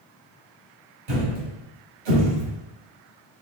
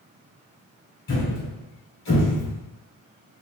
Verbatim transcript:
(no speech)